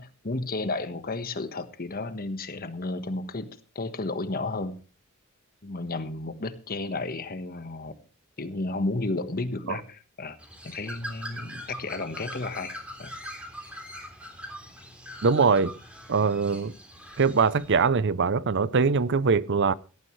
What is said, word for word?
muốn che đậy một cái sự thật gì đó nên sẽ làm ngơ cho một cái cái cái lỗi nhỏ hơn, mà nhằm mục đích che đậy hay là kiểu như không muốn dư luận biết được đó. À, mình thấy tác giả lồng ghép rất là hay. À. Đúng rồi, ờ, cái bà tác giả này thì bà rất là nổi tiếng trong cái việc là